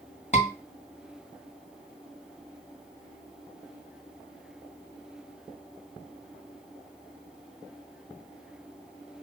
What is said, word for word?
(no speech)